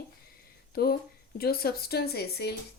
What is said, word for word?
तो जो सब्सटेंस है सेल